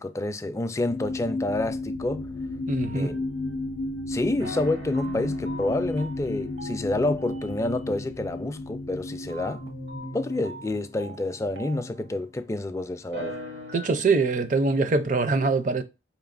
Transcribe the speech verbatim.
trece, un ciento ochenta drástico. Uh-huh. Eh, sí, se ha vuelto en un país que probablemente, si se da la oportunidad, no te voy a decir que la busco, pero si se da, podría estar interesado en ir. No sé qué, te, qué piensas vos de El Salvador. De hecho, sí, tengo un viaje programado para